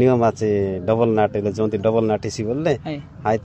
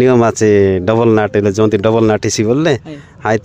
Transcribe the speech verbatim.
यो माचे double नाटेले जोंती double नाटी सी बोलले हाय